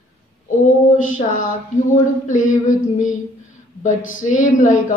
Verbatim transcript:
Oh, shark, you want to play with me, but same like